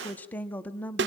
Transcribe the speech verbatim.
which dangled a number